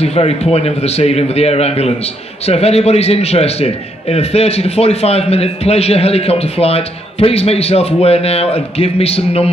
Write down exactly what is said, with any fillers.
Is very poignant for this evening with the air ambulance. So if anybody's interested in a thirty to forty-five minute pleasure helicopter flight, please make yourself aware now and give me some numbers.